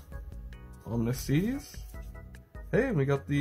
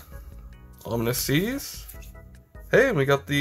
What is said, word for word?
Luminous Seas. Hey, we got the